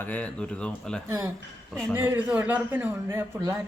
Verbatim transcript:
ആകെ ദുരിതവും അല്ലേ. പിന്നെ ഒരു തൊഴിലുറപ്പിനുണ്ട് പിള്ളേർ